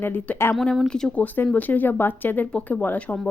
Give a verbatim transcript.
তো এমন এমন কিছু কোশ্চেন বলছিল যা বাচ্চাদের পক্ষে বলা সম্ভব